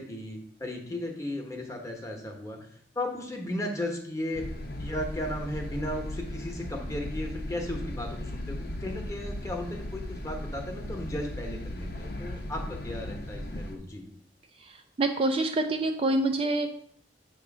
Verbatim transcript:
कि अरे ठीक है कि मेरे साथ ऐसा-ऐसा हुआ। तो आप उसे बिना जज किए या क्या नाम है, बिना उसे किसी से कंपेयर किए फिर कैसे उसकी बातों को सुनते हो? क्योंकि कहीं न कहीं क्या होता है जब कोई कुछ बात बताता है ना तो हम जज पहले कर लेते हैं। तो आपका क्या रहता है इसमें रोल? जी। मैं कोशिश करती हूँ कि कोई मुझे